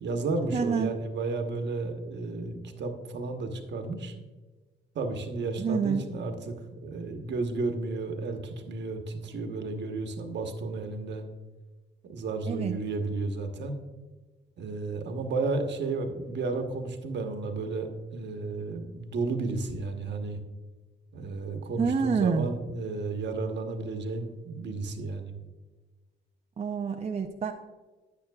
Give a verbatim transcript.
Yazarmış o, Hı yani baya böyle e, kitap falan da çıkarmış. Tabii şimdi hı yaşlandığı hı. için artık e, göz görmüyor, el tutmuyor, titriyor, böyle görüyorsan bastonu elinde zar zor Evet. yürüyebiliyor zaten. E, ama baya şey, bir ara konuştum ben onunla, böyle e, dolu birisi yani, hani e, konuştuğun Ha. zaman e, yararlanabileceğin birisi yani. Aa, evet. Ben